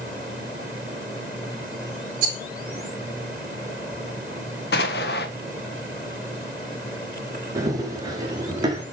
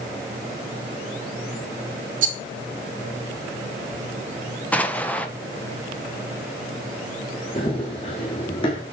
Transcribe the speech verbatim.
(no speech)